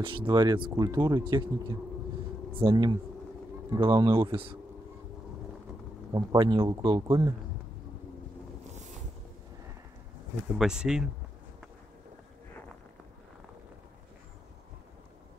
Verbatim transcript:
Дальше дворец культуры, техники. За ним головной офис компании Лукойл Коми. Это бассейн.